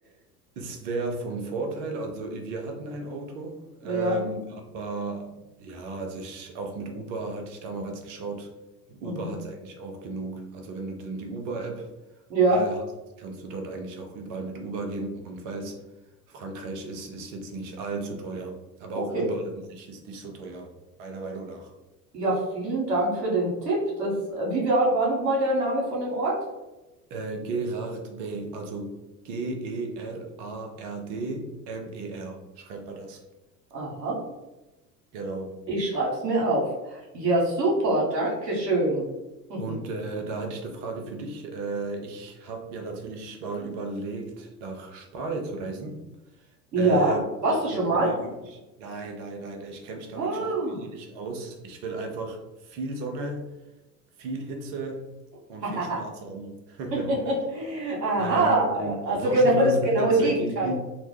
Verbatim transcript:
Es wäre vom Vorteil, also wir hatten ein Auto, Ja. ähm, aber ja, also ich auch mit Uber hatte ich damals geschaut. Uber hat's Mhm. eigentlich auch genug. Also wenn du dann die Uber-App, äh, Ja. hast, kannst du dort eigentlich auch überall mit Uber gehen. Und weil's Frankreich ist, ist jetzt nicht allzu teuer. Aber auch Uber Okay. an sich ist nicht so teuer, meiner Meinung nach. Ja, vielen Dank für den Tipp. Das äh, wie war war noch mal der Name von dem Ort? Äh, Gérardmer, also G E R A R D M E R schreibt man das. Aha. Genau. Ich schreibe es mir auf. Ja, super, danke schön. Und, äh, da hatte ich 'ne Frage für dich. Äh, ich habe mir natürlich mal überlegt, nach Spanien zu reisen. Ja, Äh, warst du ich schon bin mal? da wirklich nein, nein, nein, ich kenne mich da wirklich auch Ah. wenig aus. Ich will einfach viel Sonne, viel Hitze und viel Spaß haben. Aha, Ähm, also also auch genau schon das das genaue Gegenteil.